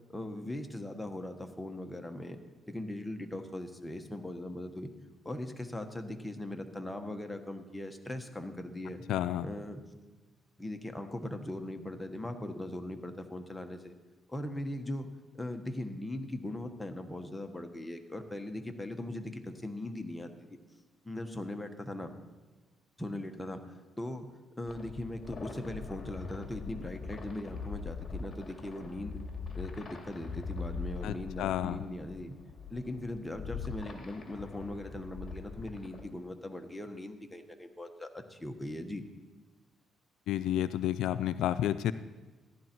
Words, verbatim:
अ, waste ज़्यादा हो रहा था फ़ोन वगैरह में, लेकिन डिजिटल डिटॉक्स बहुत इससे इसमें बहुत ज़्यादा मदद हुई। और इसके साथ-साथ देखिए इसने मेरा तनाव वगैरह कम किया है, स्ट्रेस कम कर दिया है। अच्छा। अ, ये देखिए आँखों पर अब ज़ोर नहीं पड़ता है, दिमाग पर उतना ज़ोर नहीं पड़ता है फ़ोन चलाने से। और मेरी एक जो अ, देखिए नींद की गुणवत्ता है ना बहुत ज़्यादा बढ़ गई है। और पहले देखिए पहले तो मुझे देखिए ढंग से नींद ही नहीं आती थी। मैं सोने बैठता था ना, सोने लेटता था, तो अ, देखिए मैं एक तो उससे पहले फ़ोन चलाता था, तो इतनी ब्राइट लाइट जब मेरी आँखों में जाती थी ना, तो देखिए वो नींद अ, को दिक्कत देती थी बाद में, और नींद ना अच्छा। नींद नहीं आती थी। लेकिन फिर अब जब जब से मैंने बंद मतलब फ़ोन वगैरह चलाना बंद किया ना, तो मेरी नींद की गुणवत्ता बढ़ गई है, और नींद भी कहीं न कहीं बहुत ज़्या अच्छी हो गई है। जी। जी, जी, ये तो देखिए आपने काफ़ी अच्छे